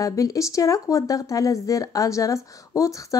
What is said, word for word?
بالاشتراك والضغط على زر الجرس وتختار